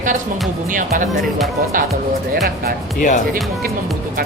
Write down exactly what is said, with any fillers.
harus menghubungi aparat dari luar kota atau luar daerah kan. Iya. Jadi mungkin membutuhkan